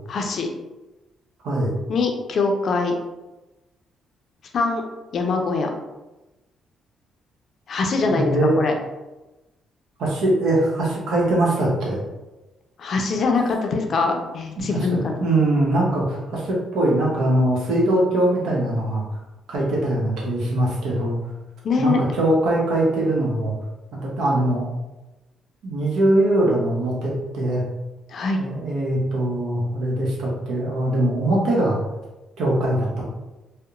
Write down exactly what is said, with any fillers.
橋、はい、に教会、さん山小屋。橋じゃないですか、これ。橋、え、橋書いてましたっけ？橋じゃなかったですか？え、違うのかな。うん、なんか橋っぽい、なんかあの、水道橋みたいなのが書いてたような気がしますけど、なんかね。教会書いてるのも、あと、あの、にじゅうユーロの表って、はい。えっと、あれでしたっけ？あ、でも表が教会だった。